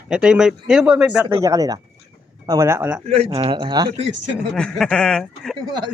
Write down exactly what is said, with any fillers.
Ito yung may, dito po may birthday niya kanina? Oh, wala, wala. Uh, ha?